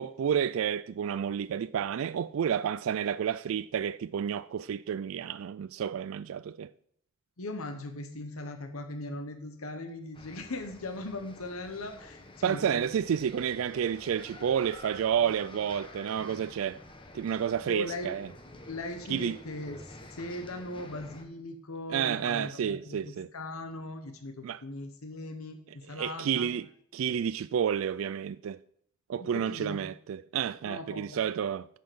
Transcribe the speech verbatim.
Oppure che è tipo una mollica di pane, oppure la panzanella quella fritta che è tipo gnocco fritto emiliano. Non so quale hai mangiato te. Io mangio questa insalata qua che mia nonna è toscana e mi dice che si chiama panzanella. Sono Panzanella, sì, sì, sì, con il- anche c'è il cipolle, e fagioli a volte, no? Cosa c'è? Tipo una cosa tipo fresca, lei, eh. lei ci Kiwi. mette sedano, basilico, Eh, eh, sì, parmigiano sì, sì. toscano, io ci metto un Ma pochino di semi, e insalata, chili, chili di cipolle, ovviamente. un Oppure non ce la pochino. mette. Eh, eh, No, perché di poca. solito